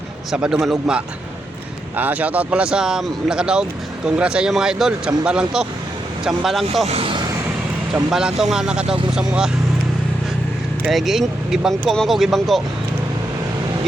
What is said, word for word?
Sabado man ugma. Ah, shoutout pala sa nakadaog. Congrats sa inyo mga idol. Tsamba lang to. Tsamba lang to. Tsamba lang to nga nakadaog mo sa mukha. Kaya giing gibangko man ko, gibangko.